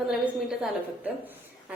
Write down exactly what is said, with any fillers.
पंधरा वीस मिनिटं झालं फक्त.